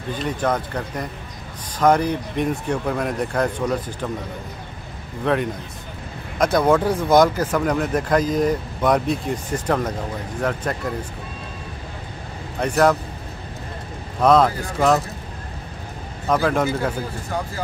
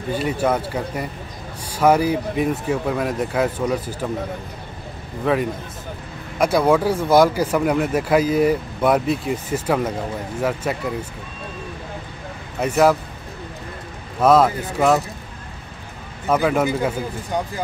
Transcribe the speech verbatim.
बिजली चार्ज करते हैं। सारी बिन्स के ऊपर मैंने देखा है सोलर सिस्टम लगा हुआ है, वेरी नाइस। अच्छा, वाटर वॉल के सामने हमने देखा ये बारबेक्यू सिस्टम लगा हुआ है, ज़रा चेक करें इसको। ऐसा आप हाँ इसको आप अप एंड डाउन भी कर सकते हैं।